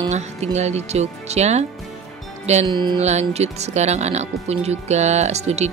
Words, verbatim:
tinggal di Jogja, dan lanjut sekarang anakku pun juga studi